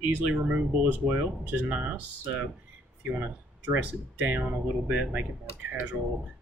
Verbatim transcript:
easily removable as well, which is nice. So if you want to dress it down a little bit, make it more casual,